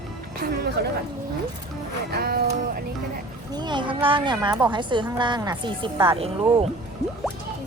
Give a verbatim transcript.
มันเขาเรียกว่าเอาอันนี้ก็ได้นี่ไงข้างล่างเนี่ยม้าบอกให้ซื้อข้างล่างนะสี่สิบบาทเองลูก